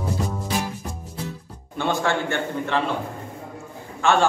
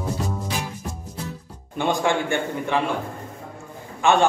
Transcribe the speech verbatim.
नमस्कार विद्यार्थी मित्रांनो, आज